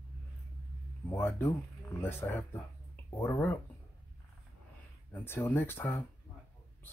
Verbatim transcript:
The more I do, the less I have to order out. Until next time.